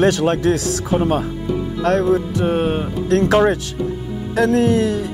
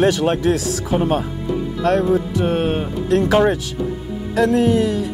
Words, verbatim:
Like this, Connemara, I would uh, encourage any